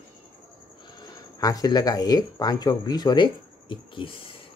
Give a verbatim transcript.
हाथ से लगा एक, पाँच चौक बीस और एक इक्कीस।